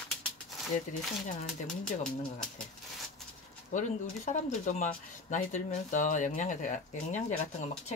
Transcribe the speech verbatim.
얘들이 성장하는데 문제가 없는 것 같아요. 어른 우리 사람들도 막 나이 들면서 영양제, 영양제 같은 거 막